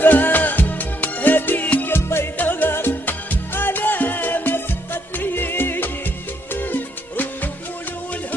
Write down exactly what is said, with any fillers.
(no speech)